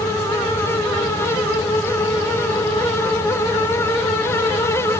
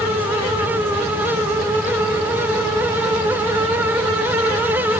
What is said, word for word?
(no speech)